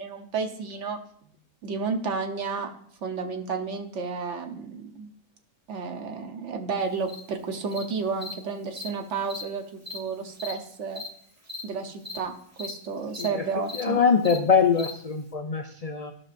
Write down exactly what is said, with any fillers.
in un paesino di montagna fondamentalmente è, è, è bello per questo motivo, anche prendersi una pausa da tutto lo stress della città, questo sì, sarebbe ottimo. Effettivamente è bello essere un po' immessi